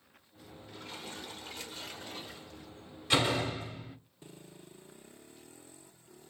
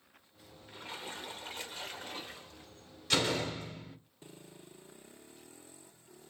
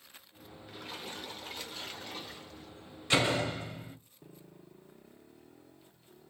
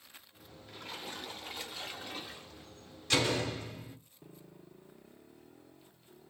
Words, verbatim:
(no speech)